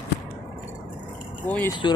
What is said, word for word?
on istiyorum.